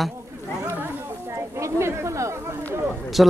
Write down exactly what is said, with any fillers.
Sono